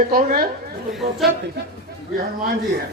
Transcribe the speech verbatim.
कौन है? तो सत्य ये हनुमान जी है।